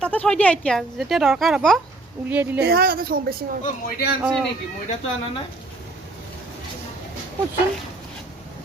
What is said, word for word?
তাতে থৈ দিয়া এতিয়া যেতিয়া দৰকাৰ হ'ব উলিয়াই দিলে তাতে থম বেছি নহয়। অ ময়দা আনছি নেকি? ময়দাটো আনা নাই? কচোন